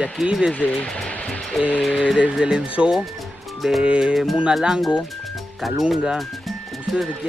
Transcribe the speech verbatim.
Aquí desde, eh, desde el Enzó de Munalango, Calunga, como ustedes quieran.